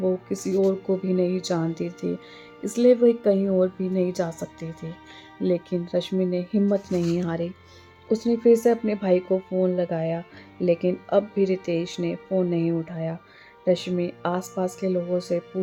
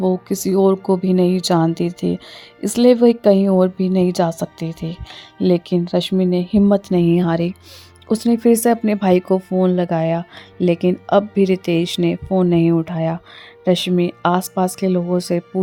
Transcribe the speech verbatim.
वो किसी और को भी नहीं जानते थे, इसलिए वह कहीं और भी नहीं जा सकते थे। लेकिन रश्मि ने हिम्मत नहीं हारी। उसने फिर से अपने भाई को फ़ोन लगाया, लेकिन अब भी रितेश ने फ़ोन नहीं उठाया। रश्मि आसपास के लोगों से